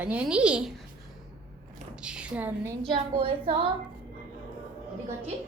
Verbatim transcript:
당연히 찾는 장고에서 어디 갔지?